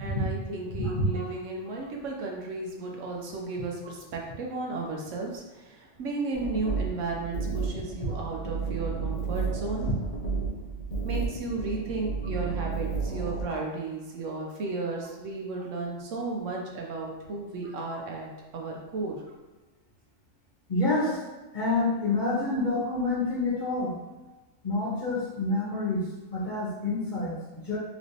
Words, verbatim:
And I thinking living in multiple countries would also give us perspective on ourselves. Being in new environments pushes you out of your comfort zone, makes you rethink your habits, your priorities, your fears. We would learn so much about who we are at our core. Yes, and imagine documenting it all, not just memories, but as insights, ju-